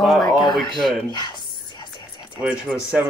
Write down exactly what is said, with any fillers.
Oh my all gosh. we could. Yes, yes, yes, yes, yes. Which yes, was seven